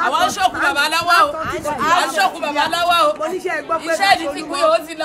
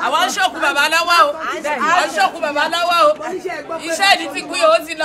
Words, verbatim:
Àwọn ṣọ́ọ̀kù bàbá láwá o. Àwọn ṣọ́ọ̀kù bàbá láwá o. Iṣẹ́ ìdí ti pín ó ti lọ.